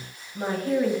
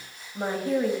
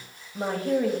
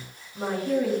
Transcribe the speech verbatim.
My hearing